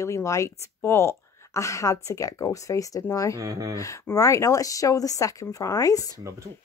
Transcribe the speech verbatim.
really liked, but I had to get Ghostface, didn't I? Mm-hmm. Right, now let's show the second prize. Number two.